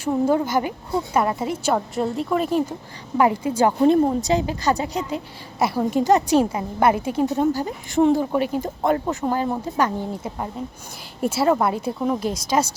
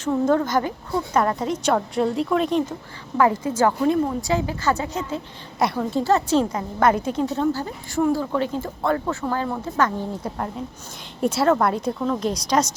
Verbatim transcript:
সুন্দরভাবে খুব তাড়াতাড়ি চটজলদি করে কিন্তু বাড়িতে যখনই মন চাইবে খাজা খেতে এখন কিন্তু আর চিন্তা নেই, বাড়িতে কিন্তু এরকমভাবে সুন্দর করে কিন্তু অল্প সময়ের মধ্যে বানিয়ে নিতে পারবেন। এছাড়াও বাড়িতে কোনো গেস্ট আসছে